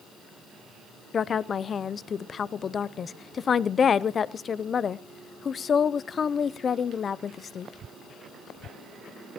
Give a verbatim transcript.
Struck out my hands through the palpable darkness to find the bed without disturbing Mother, whose soul was calmly threading the labyrinth of sleep.